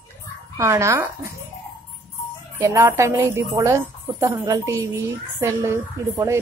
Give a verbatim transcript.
ஆனால் எல்லா டைம்லையும் இது போல் புத்தகங்கள், டிவி, செல்லு இது போல்